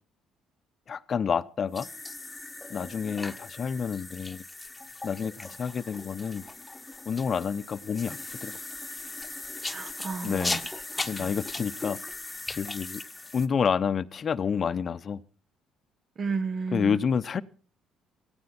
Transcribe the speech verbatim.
약간 놨다가 나중에 다시 하려는데 나중에 다시 하게 된 거는 운동을 안 하니까 몸이 아프더라고요. 네. 아. 그 나이가 드니까 그 운동을 안 하면 티가 너무 많이 나서 그 음. 요즘은 살